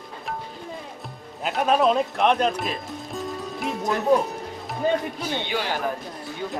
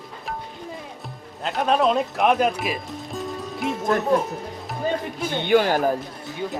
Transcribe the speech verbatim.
দেখা তাহলে অনেক কাজ আজকে কি বলবো জিও মেলা জিও